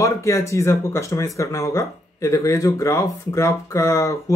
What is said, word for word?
और क्या चीज आपको कस्टमाइज करना होगा, ये देखो ये जो ग्राफ ग्राफ का हुआ